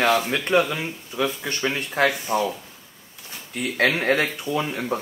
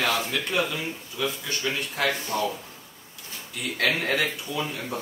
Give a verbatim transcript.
der mittleren Driftgeschwindigkeit v. Die N-Elektronen im Bereich